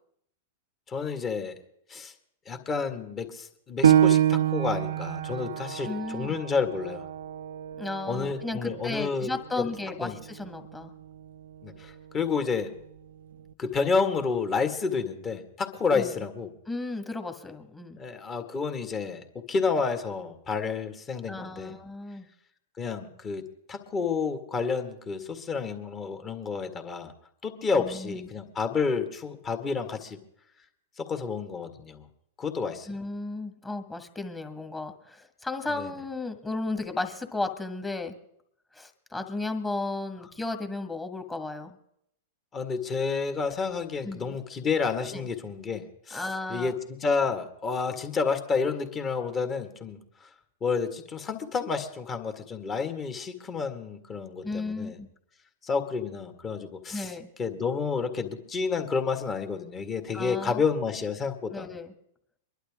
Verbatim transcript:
저는 이제 약간 멕스 멕시코식 타코가 아닌가. 저는 사실 음. 종류는 잘 몰라요. 어 어느 그냥 종류 그때 어느 드셨던 지역에서 게 타코인지. 맛있으셨나 보다. 네. 그리고 이제 그 변형으로 라이스도 있는데 타코 네. 라이스라고 음 들어봤어요. 음. 예 아 그거는 이제 오키나와에서 발생된 건데 아. 그냥 그 타코 관련 그 소스랑 이런 거 이런 거에다가 또띠아 없이 음. 그냥 밥을 추 밥이랑 같이 섞어서 먹는 거거든요. 그것도 맛있어요. 음. 어 맛있겠네요. 뭔가 네네. 상상으로는 되게 맛있을 것 같은데 나중에 한번 기회가 되면 먹어 볼까 봐요. 아 근데 제가 생각하기엔 그 음. 너무 기대를 안 하시는 네. 게 좋은 게 이게 아. 진짜 '와 진짜 맛있다.' 이런 느낌이라기보다는 좀 뭐라 해야 되지? 좀 산뜻한 맛이 좀 강한 것 같아요. 좀 라임이 시큼한 그런 것 때문에 음. 사워크림이나 그래 가지고 네. 이렇게 너무 이렇게 눅진한 그런 맛은 아니거든요. 이게 되게 아. 가벼운 맛이에요 생각보다. 네네.